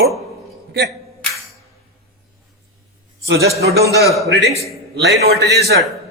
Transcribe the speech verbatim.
Okay. So just note down the readings. Line voltage is at